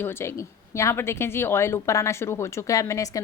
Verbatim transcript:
हो जाएगी। यहाँ पर देखें जी ऑयल ऊपर आना शुरू हो चुका है। मैंने इसके